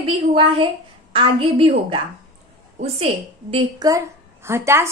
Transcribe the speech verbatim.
भी हुआ है, आगे भी होगा, उसे देखकर हताश